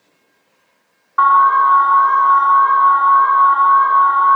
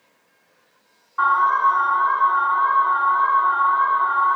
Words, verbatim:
(no speech)